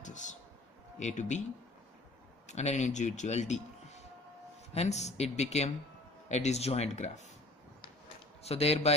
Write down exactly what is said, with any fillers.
this A to B and an individual D. Hence it became a disjoint graph. So thereby